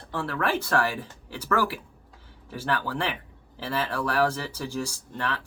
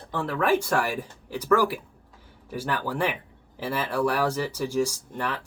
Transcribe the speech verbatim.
on the right side, it's broken. There's not one there. And that allows it to just not